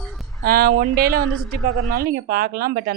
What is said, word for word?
One டேயில் வந்து சுற்றி பார்க்குறதுனால நீங்கள் பார்க்கலாம். பட்